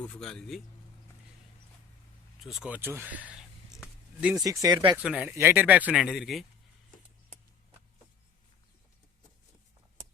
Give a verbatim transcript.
Roof కాదు ఇది, చూసుకోవచ్చు. దీనికి సిక్స్ ఎయిర్ బ్యాగ్స్ ఉన్నాయండి, ఎయిట్ ఎయిర్ బ్యాగ్స్ ఉన్నాయండి దీనికి.